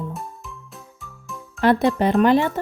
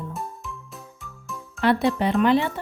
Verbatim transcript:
А тепер, малята,